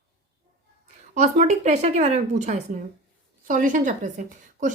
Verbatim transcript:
Osmotic pressure के बारे में पूछा इसमें सॉल्यूशन चैप्टर से।